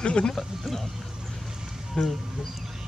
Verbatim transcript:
Lunak.